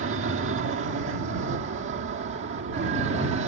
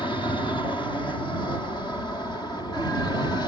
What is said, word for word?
(no speech)